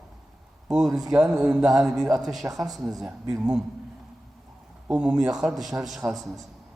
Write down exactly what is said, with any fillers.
Bu rüzgarın önünde hani bir ateş yakarsınız ya, bir mum. O mumu yakar dışarı çıkarsınız.